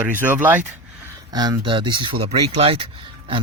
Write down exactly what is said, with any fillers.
reserve light, and uh, this is for the brake light.